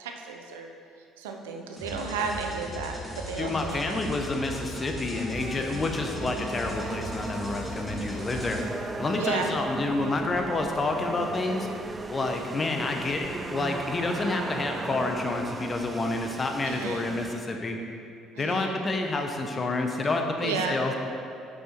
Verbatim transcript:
Texas or something because they don't have any of that. Dude, my family lives in Mississippi, and they just, which is like a terrible place, and I never recommend you to live there. Let me tell you something, dude. When my grandpa was talking about things, like, man, I get it. Like, he doesn't have to have car insurance if he doesn't want it. It's not mandatory in Mississippi. They don't have to pay house insurance. They don't have to pay yeah. sales.